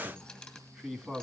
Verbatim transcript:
three, four